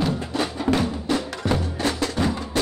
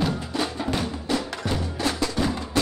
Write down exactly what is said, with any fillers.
(no speech)